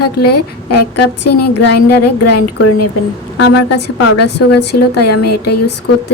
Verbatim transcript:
থাকলে এক কাপ চিনি গ্রাইন্ডারে গ্রাইন্ড করে নেবেন। আমার কাছে পাউডার সুগার ছিল তাই আমি এটা ইউজ করতে